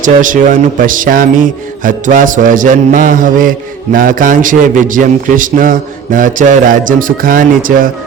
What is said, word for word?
च शिवानुपश्यामि हत्वा स्वजन्मा हवे न कांक्षे विजयं कृष्ण न च राज्यं सुखानि च